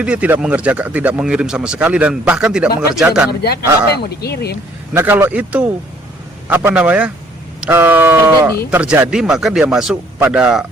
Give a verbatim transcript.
dia tidak mengerjakan, tidak mengirim sama sekali dan bahkan tidak bahkan mengerjakan. Tidak mengerjakan apa yang mau dikirim. Nah kalau itu apa namanya uh, terjadi. terjadi maka dia masuk pada